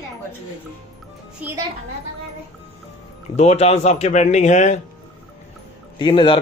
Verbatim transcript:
सीधा ढाला था मैंने। दो चांस आपके पेंडिंग हैं। तीन हजार